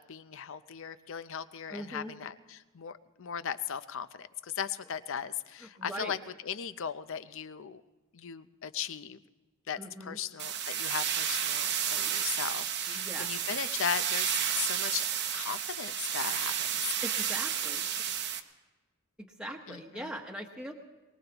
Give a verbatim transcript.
being healthier, feeling healthier, and having Mhm. that more more of that self-confidence, 'cause that's what that does. I feel Right. like with any goal that you you achieve that's Mhm. personal that you have personal for yourself, when you Yes. finish that, there's so much confidence that happens. Exactly. Exactly, yeah, Mhm. and I feel